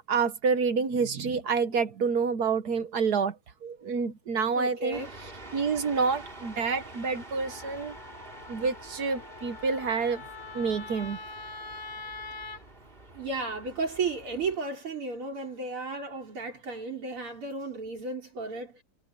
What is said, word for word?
After reading history, I get to know about him a lot. And now I think Okay. he is not that bad person which uh, people have make him. Yeah, because see, any person, you know, when they are of that kind, they have their own reasons for it.